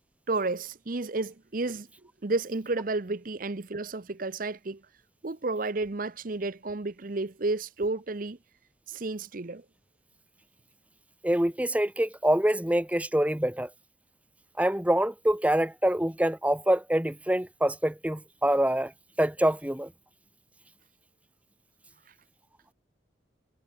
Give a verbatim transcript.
Torres is, is, is this incredible witty and the philosophical sidekick who provided much needed comic relief is totally scene stealer. A witty sidekick always make a story better. I am drawn to character who can offer a different perspective or a touch of humor.